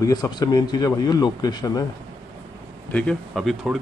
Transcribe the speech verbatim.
ये सबसे मेन चीज़ है भाइयों, लोकेशन है। ठीक है, अभी थोड़ी